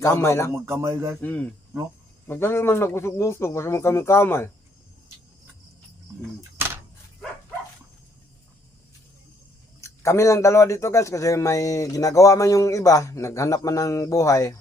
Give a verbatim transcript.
Kamay lang. Magkamay guys. Mm. No? Madali man magusog-busog, basta mo kami kamay. Mm. Kami lang dalawa dito guys kasi may ginagawa man yung iba, naghanap man ng buhay.